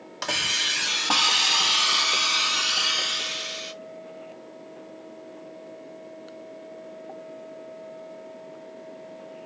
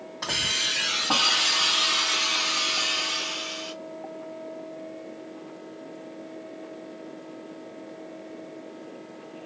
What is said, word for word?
(no speech)